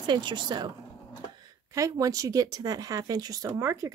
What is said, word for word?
inch or so. Okay, once you get to that half inch or so mark, you're